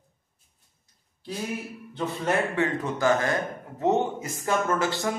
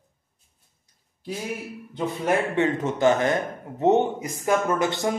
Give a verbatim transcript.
कि जो flat belt होता है वो इसका प्रोडक्शन